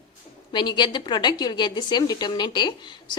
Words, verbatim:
When you get the product, you will get the same determinant A. So